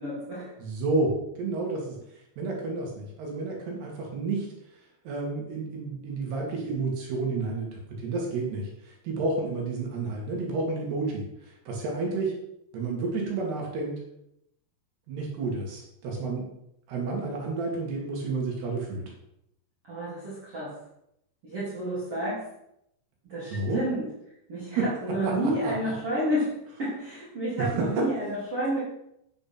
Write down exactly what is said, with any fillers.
Das So, genau das ist Männer können das nicht. Also, Männer können einfach nicht, ähm, in in in die weibliche Emotion hineininterpretieren. Das geht nicht. Die brauchen immer diesen Anhalt, ne? Die brauchen 'n Emoji, was ja eigentlich, wenn man wirklich drüber nachdenkt, nicht gut ist, dass man einem Mann eine Anleitung geben muss, wie man sich grade fühlt. Aber das ist krass. Jetzt, wo du's sagst, das So? stimmt. Mich hat noch nie eine Freundin mich hat noch nie eine Freundin